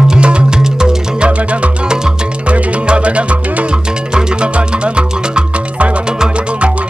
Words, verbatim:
(no speech)